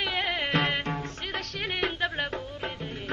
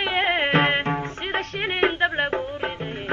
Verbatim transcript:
(no speech)